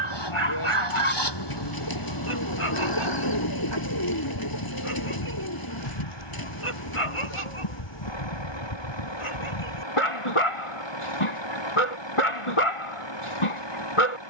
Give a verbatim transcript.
(no speech)